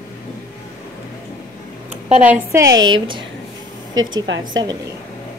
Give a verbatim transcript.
But I saved fifty-five seventy.